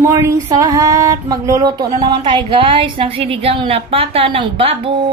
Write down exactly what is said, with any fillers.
Morning sa lahat, magluluto na naman tayo guys ng sinigang na pata ng baboy.